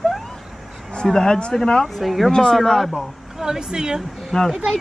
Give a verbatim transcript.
See the head sticking out? So your Did mama. You see your eyeball? Come on, let me see you. No.